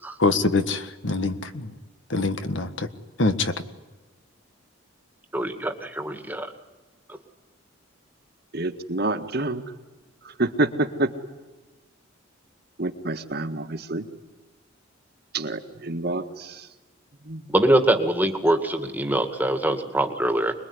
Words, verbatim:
Posted it in the link, the link in the in the chat. What do you got here? What do you got? It's not junk. With my spam, obviously. All right, inbox. Let me know if that link works in the email because I was having some problems earlier.